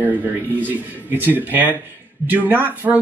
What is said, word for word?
Very, very easy. You can see the pan. Do not throw